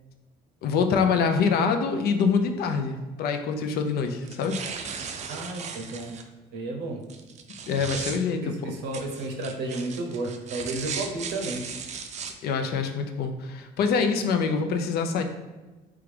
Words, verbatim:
Vou trabalhar virado e durmo de tarde pra ir curtir o show de noite, sabe? Ah, isso é bom. Aí é bom. É, vai ser o jeito, pô. Pessoal, vai ser uma estratégia muito boa. Talvez eu copie também. Eu acho, eu acho muito bom. Pois é isso, meu amigo. Eu vou precisar sair.